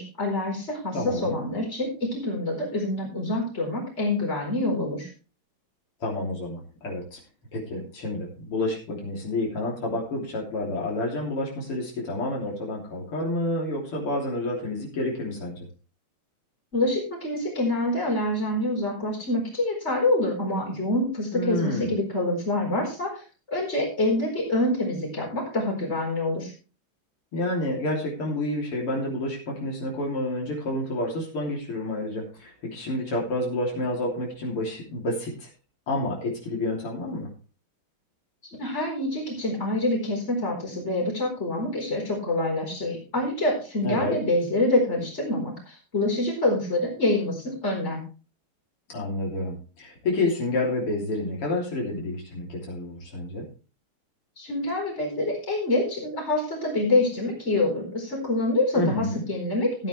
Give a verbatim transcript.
Alerjisi hassas Tamam. olanlar için iki durumda da üründen uzak durmak en güvenli yol olur. Tamam o zaman. Evet. Peki şimdi bulaşık makinesinde yıkanan tabak ve bıçaklarda alerjen bulaşması riski tamamen ortadan kalkar mı yoksa bazen özel temizlik gerekir mi sence? Bulaşık makinesi genelde alerjenleri uzaklaştırmak için yeterli olur ama yoğun fıstık ezmesi Hmm, gibi kalıntılar varsa önce elde bir ön temizlik yapmak daha güvenli olur. Yani gerçekten bu iyi bir şey. Ben de bulaşık makinesine koymadan önce kalıntı varsa sudan geçiriyorum ayrıca. Peki şimdi çapraz bulaşmayı azaltmak için başı- basit ama etkili bir yöntem var mı? Şimdi her yiyecek için ayrı bir kesme tahtası veya bıçak kullanmak işleri çok kolaylaştırır. Ayrıca sünger ve Evet. bezleri de karıştırmamak bulaşıcı kalıntıların yayılmasını önler. Anladım. Peki sünger ve bezleri ne kadar sürede bir değiştirmek yeterli olur sence? Sünger ve bezleri en geç haftada bir değiştirmek iyi olur. Sık Hı kullanılıyorsa daha hı. sık yenilemek